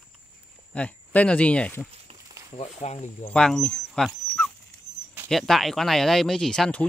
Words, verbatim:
Đây, tên là gì nhỉ? Gọi khoang bình thường. Khoang, khoang. Hiện tại con này ở đây mới chỉ săn thú